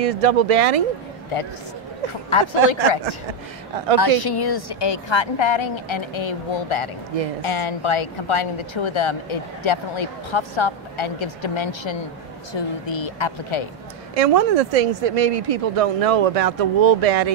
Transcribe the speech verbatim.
Use double batting? That's absolutely correct. Okay. Uh, she used a cotton batting and a wool batting. Yes. And by combining the two of them, it definitely puffs up and gives dimension to the applique. And one of the things that maybe people don't know about the wool batting